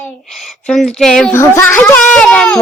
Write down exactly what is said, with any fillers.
From the Dribble Podcast.